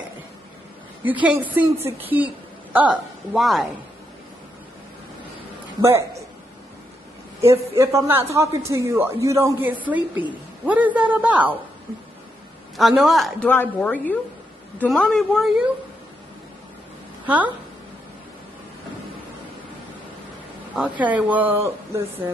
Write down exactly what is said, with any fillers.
You can't seem to keep up. Why? But if if I'm not talking to you, you don't get sleepy. What is that about? I know I do I bore you? Do mommy bore you? Huh? Okay, well, listen.